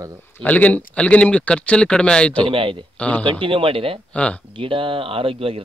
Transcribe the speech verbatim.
ಅಲ್ಲಿಗೆ ಅಲ್ಲಿಗೆ ನಿಮ್ಗೆ ಖರ್ಚಲ್ಲಿ ಕಡಿಮೆ ಆಯ್ತು. ಕಡಿಮೆ ಆಗಿದೆ. ಕಂಟಿನ್ಯೂ ಮಾಡಿದ್ರೆ ಗಿಡ ಆರೋಗ್ಯವಾಗಿ